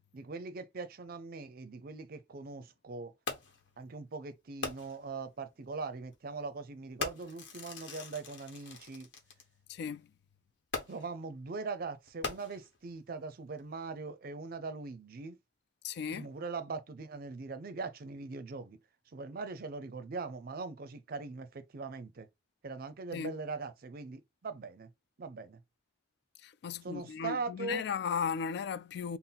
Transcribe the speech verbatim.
di quelli che piacciono a me e di quelli che conosco anche un pochettino uh, particolari, mettiamola così, mi ricordo l'ultimo anno che andai con amici, sì, trovammo due ragazze, una vestita da Super Mario e una da Luigi. Sì. Pure la battutina nel dire a noi piacciono i videogiochi, Super Mario ce lo ricordiamo, ma non così carino effettivamente. Erano anche delle sì. belle ragazze, quindi va bene, va bene. Ma Sono scusa, non stato... non era, non era più